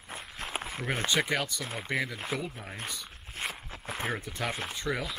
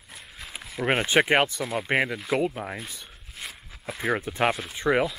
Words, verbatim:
We're going to check out some abandoned gold mines up here at the top of the trail.